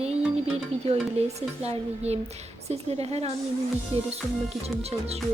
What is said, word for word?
Yeni bir video ile sizlerleyim. Sizlere her an yenilikleri sunmak için çalışıyorum.